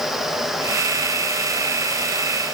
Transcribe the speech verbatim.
(no speech)